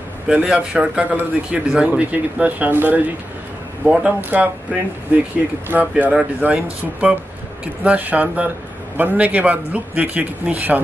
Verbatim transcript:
पहले आप शर्ट का कलर देखिए, डिजाइन देखिए कितना शानदार है जी। बॉटम का प्रिंट देखिए कितना प्यारा, डिजाइन सुपर, कितना शानदार। बनने के बाद लुक देखिए कितनी शानदार।